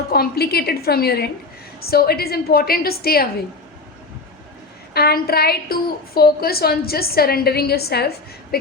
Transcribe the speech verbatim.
complicated from your end. So it is important to stay away and try to focus on just surrendering yourself.